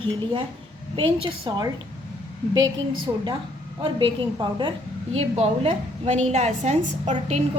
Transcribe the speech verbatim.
घी लिया है, pinch salt, baking soda और बेकिंग पाउडर, ये बाउल है, वनीला एसेंस और टिन को